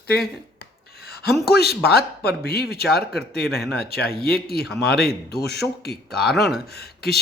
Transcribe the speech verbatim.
सकते हैं। हमको इस बात पर भी विचार करते रहना चाहिए कि हमारे दोषों के कारण किसी